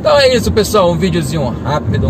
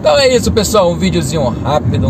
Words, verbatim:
Então é isso, pessoal, um videozinho rápido,